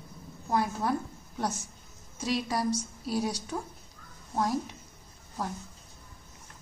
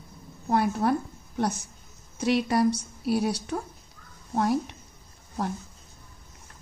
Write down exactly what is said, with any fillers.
zero point one plus three times e raised to zero point one.